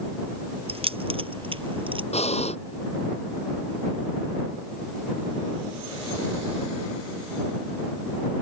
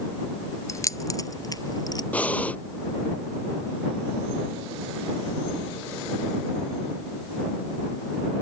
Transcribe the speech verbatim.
(no speech)